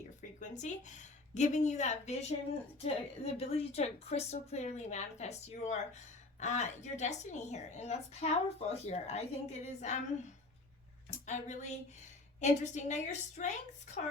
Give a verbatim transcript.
your frequency, giving you that vision, to the ability to crystal clearly manifest your uh, your destiny here. And that's powerful here. I think it is um, a really interesting. Now your strengths card